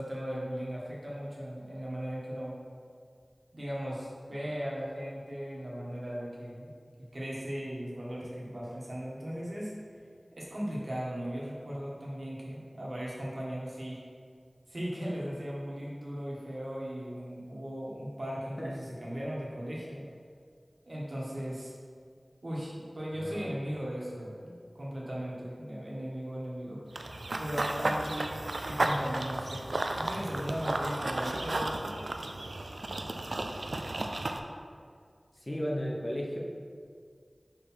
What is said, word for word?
El tema del bullying afecta mucho en, en la manera en que uno, digamos, ve a la gente, en la manera en que, que crece y los valores que va expresando. Entonces es, es complicado, ¿no? Yo recuerdo también que a varios compañeros sí, sí que les hacía bullying duro y feo y un- hubo un par que incluso se cambiaron de colegio. Entonces, uy, pues yo soy enemigo de eso, completamente, enemigo, enemigo. Pero aquí sí tengo, no sé, ¿tú tienes alguna materia favorita? Sí, bueno, en el colegio.